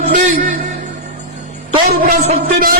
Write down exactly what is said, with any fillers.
নেই, তোর উপরে শক্তি নাই।